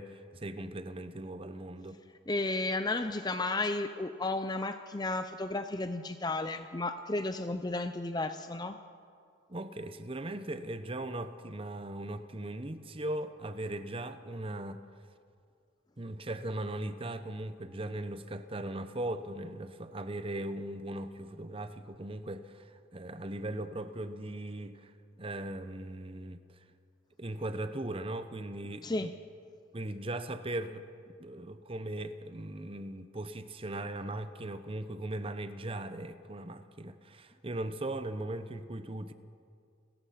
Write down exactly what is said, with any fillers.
sei completamente nuova al mondo. E analogica mai, u- ho una macchina fotografica digitale, ma credo sia completamente diverso, no? Ok, sicuramente è già un'ottima- un ottimo inizio avere già una, una certa manualità comunque già nello scattare una foto, nel fa- avere un buon occhio fotografico, comunque eh, a livello proprio di ehm, inquadratura, no? Sì, Quindi, quindi già saper eh, come mm, posizionare la macchina o comunque come maneggiare ecco, una macchina. Io non so nel momento in cui tu ti